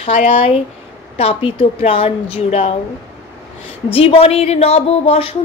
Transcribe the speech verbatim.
ছায়ায় তাপিত প্রাণ জুড়াও জীবনের নব বসন্ত